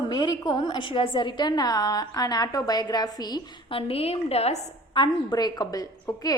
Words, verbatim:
Mary Kom, she has written uh, an autobiography uh, named as Unbreakable. Okay,